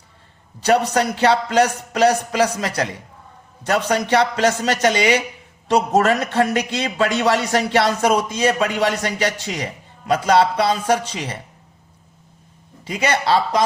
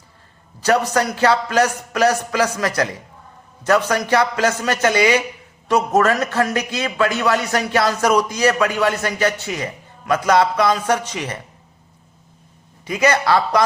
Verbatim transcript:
जब संख्या plus plus plus में चले, जब संख्या प्लस में चले तो गुणनखंड की बड़ी वाली संख्या आंसर होती है, बड़ी वाली संख्या छह है, मतलब आपका आंसर छह है। ठीक है, आपका